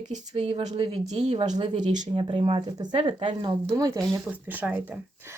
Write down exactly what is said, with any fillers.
якісь свої важливі дії, важливі рішення приймати, то це ретельно обдумайте і не поспішайте.